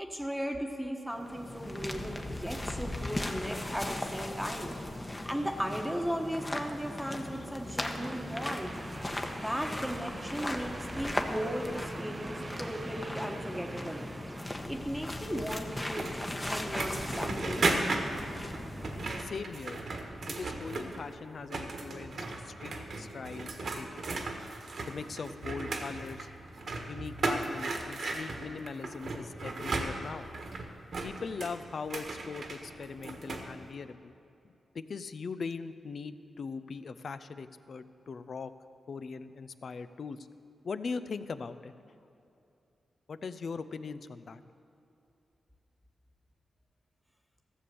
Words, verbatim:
It's rare to see something so global yet so close-knit at the same time. And the idols always find their fans with such genuine warmth. That connection makes the whole experience totally unforgettable. It makes me want to and want something. Same here, because Golden fashion has influenced street styles everywhere. The mix of bold colors, unique patterns, and sleek minimalism is everywhere now. People love how it's both experimental and wearable. Because you don't need to be a fashion expert to rock Korean inspired tools. What do you think about it? What is your opinions on that?